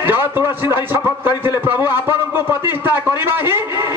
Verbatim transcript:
जहाँ तुलसीधर शपथ करते प्रभु आपण को प्रतिष्ठा करवा ही